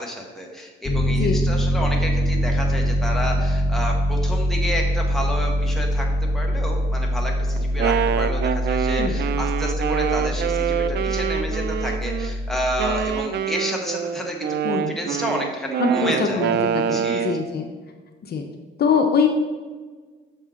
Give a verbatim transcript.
সাথে এবং এই জি। জিনিসটা আসলে অনেকের ক্ষেত্রেই দেখা যায় যে তারা আ প্রথম দিকে একটা ভালো বিষয় থাকতে পারলেও মানে ভালো একটা সিজিপিএ রাখতে পারলেও দেখা যায় যে আস্তে, আস্তে করে তাদের সেই সিজিপিএটা নিচে নেমে যেতে থাকে। আ এবং এর সাথে, সাথে তাদের কিন্তু হুম। কনফিডেন্স টাও অনেকটা খানি কমে কনফিডেন্সটা যায়। কমে যেতে থাকে। জি, জি, জি। জি, জি। তো ওই